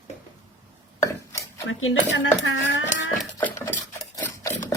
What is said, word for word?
มากินด้วยกันนะคะ